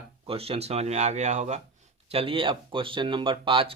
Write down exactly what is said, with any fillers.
Question समझ में आ गया होगा। चलिए अब क्वेश्चन नंबर पाँच